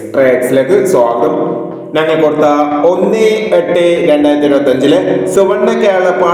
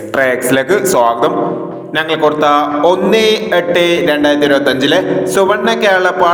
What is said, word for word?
ട്രാക്സിലേക്ക് സ്വാഗതം. ഞങ്ങൾ കൊടുത്ത ഒന്ന് എട്ട് രണ്ടായിരത്തി ഇരുപത്തി അഞ്ചിലെ സുവർണ്ണ കേരള